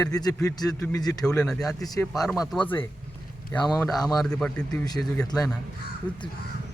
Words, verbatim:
त्याचे फीट जे तुम्ही जे ठेवले ना ते अतिशय फार महत्त्वाचं आहे. या आम्हाला आम आदमी पार्टीने ते विषय जो घेतला आहे ना